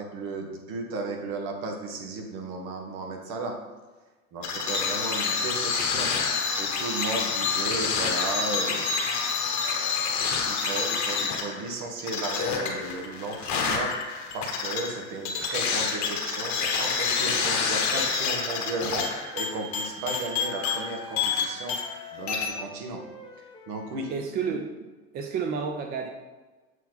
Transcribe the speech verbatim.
le but avec le, la passe décisive de Mohamed Salah. Donc c'était vraiment une déception. Et tout le monde disait, voilà, euh, il, faut, il, faut, il faut licencier la l'entraîneur parce que c'était une très grande déception. C'est impossible qu'on soit champion mondialement et qu'on ne puisse pas gagner la première compétition dans notre continent. Donc oui. Est-ce que le, est-ce que le Maroc a gagné?